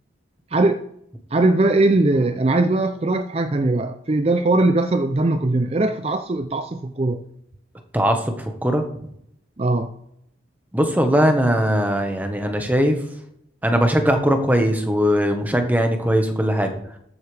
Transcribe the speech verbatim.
عارف عارف بقى ايه اللي انا عايز بقى اخد رايك في حاجه تانيه بقى في ده الحوار اللي بيحصل قدامنا كلنا. ايه رايك في تعصب التعصب في الكوره؟ التعصب في الكرة. اه. بص والله انا يعني انا شايف، انا بشجع كرة كويس ومشجع يعني كويس وكل حاجة.